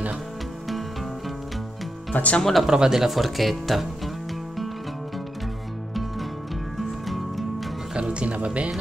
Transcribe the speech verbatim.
Facciamo la prova della forchetta. La carotina va bene.